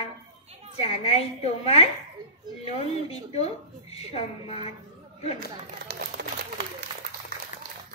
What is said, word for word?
জানাই তোমার নন্দিত সম্মান। ধন্যবাদ।